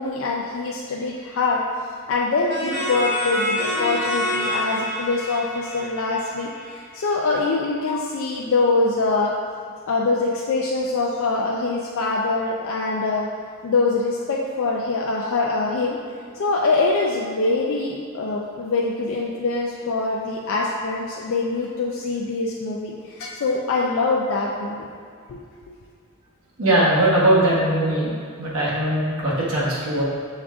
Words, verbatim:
me and he studied hard, and then he got uh, the opportunity as a police officer lastly. So uh, you, you can see those uh, uh, those expressions of uh, his father and uh, those respect for hi- uh, her, uh, him. So uh, it is very uh, very good influence for the aspirants. They need to see this movie. So I love that movie. Yeah, I heard about that movie, but I haven't got a chance to watch.